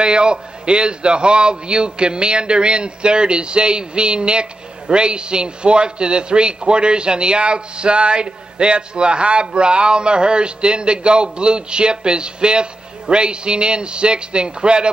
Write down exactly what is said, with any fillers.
is the Hallview Commander. In third is A V Nick, racing fourth to the three quarters. On the outside, that's La Habra Almahurst. Indigo Blue Chip is fifth, racing in sixth. Incredible